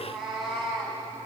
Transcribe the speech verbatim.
(no speech)